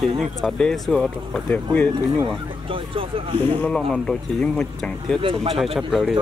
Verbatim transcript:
chỉ những xã đê xưa họ để quê thứ nhua, thế nhưng nó lòng nằm rồi chỉ những một chẳng thiết sống chơi chấp rồi